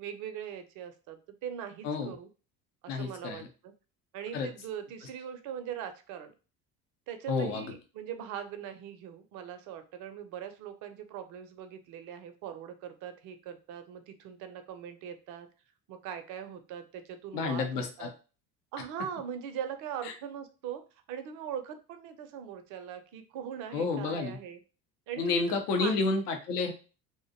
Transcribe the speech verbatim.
वेगवेगळ्या याचे असतात, तर ते नाहीच हो. करू, असं नाहीच मला करायला. वाटतं. आणि ते खरंच. द तिसरी खूपच. गोष्ट म्हणजे राजकारण. हो, त्याच्यातही अगदी. म्हणजे भाग नाही घेऊ, मला असं वाटतं. कारण मी बऱ्याच लोकांचे प्रॉब्लेम्स बघितलेले आहे. फॉरवर्ड करतात, हे करतात, मग तिथून त्यांना कमेंट येतात. मग काय-काय होतात, त्याच्यातून भांडत वाद होतात. बसतात. हां, म्हणजे ज्याला काही अर्थ नसतो आणि तुम्ही ओळखत पण नाही त्या समोरच्याला, की कोण आहे, हो, बघा काय ना. आहे आणि तुम्ही नेमका किती कोणी लिहून मानसिक पाठवलंय